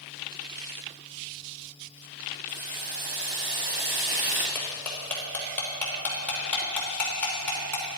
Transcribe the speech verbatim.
(no speech)